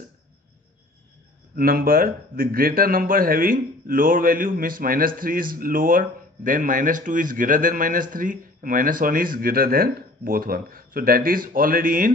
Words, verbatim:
number, the greater number having lower value means minus three is lower, then minus two is greater than minus three, minus one is greater than both one. So that is already in